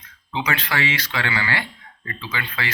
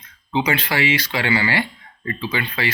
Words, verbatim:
two point five square M M है, two point five